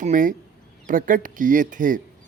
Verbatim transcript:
में प्रकट किए थे।